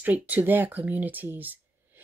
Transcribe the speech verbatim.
straight to their communities.